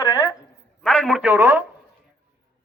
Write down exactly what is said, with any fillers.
ನಾರಾಯಣ ಮೂರ್ತಿ ಅವರು